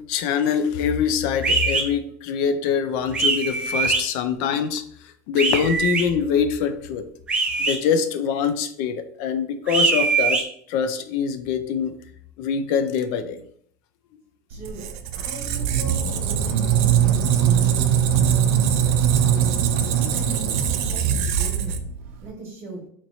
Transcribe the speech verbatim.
channel, every site, every creator want to be the first. Sometimes they don't even wait for truth. They just want speed, and because of that, trust is getting weaker day by day. like a show